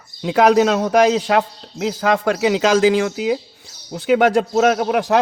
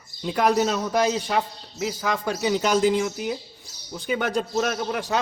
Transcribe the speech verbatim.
निकाल देना होता है। ये शाफ्ट भी साफ़ करके निकाल देनी होती है। उसके बाद जब पूरा का पूरा साफ